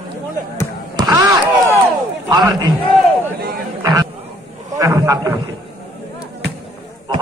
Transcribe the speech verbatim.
Satu